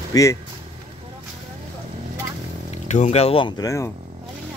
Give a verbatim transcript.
Piye? Dongkal wong dolane.